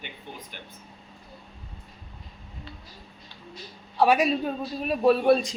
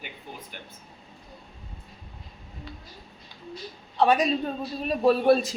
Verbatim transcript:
Take four steps. আমাদের লুটোর গুটিগুলো গোল গোল ছিল।